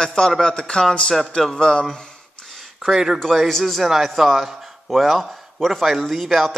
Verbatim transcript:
I thought about the concept of um, crater glazes, and I thought, well, what if I leave out the